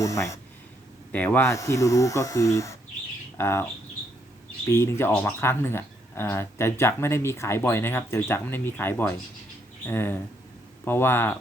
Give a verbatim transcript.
มูลใหม่แต่ว่าที่รู้ๆก็คือปีนึงจะออกมาครั้งหนึ่งอ่ะจตุจักรไม่ได้มีขายบ่อยนะครับจตุจักรไม่ได้มีขายบ่อยเออเพราะว่า